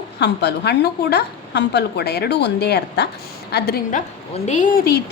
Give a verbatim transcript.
ಹಂಪಲು, ಹಣ್ಣು ಕೂಡ ಹಂಪಲು ಕೂಡ ಎರಡೂ ಒಂದೇ ಅರ್ಥ. ಅದರಿಂದ ಒಂದೇ ರೀತಿ